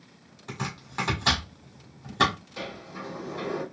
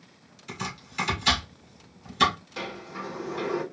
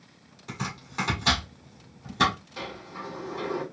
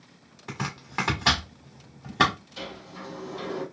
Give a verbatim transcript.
(no speech)